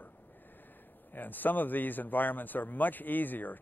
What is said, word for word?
And some of these environments are much easier